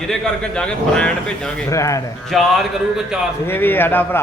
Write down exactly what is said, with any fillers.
ਇਹਦੇ ਕਰਕੇ ਜਾਗੇ ਬ੍ਰਾਂਡ ਭੇਜਾਂਗੇ ਬ੍ਰਾਂਡ ਯਾਦ ਕਰੂਗਾ ਚਾਰ ਸੌ ਇਹ ਵੀ ਸਾਡਾ ਭਰਾ